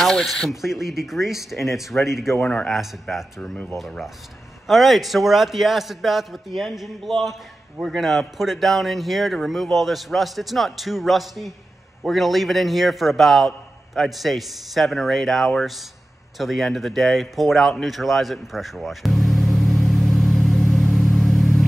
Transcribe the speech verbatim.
Now it's completely degreased and it's ready to go in our acid bath to remove all the rust. All right, so we're at the acid bath with the engine block. We're gonna put it down in here to remove all this rust. It's not too rusty. We're gonna leave it in here for about, I'd say seven or eight hours till the end of the day. Pull it out, neutralize it, and pressure wash it.